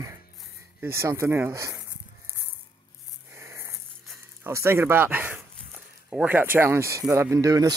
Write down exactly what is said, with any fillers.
is something else. I was thinking about a workout challenge that I've been doing. This